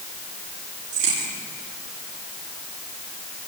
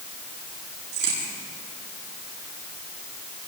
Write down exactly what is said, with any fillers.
(no speech)